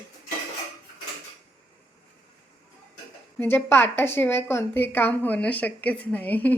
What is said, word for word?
म्हणजे पाटाशिवाय कोणतेही काम होणं शक्यच नाही.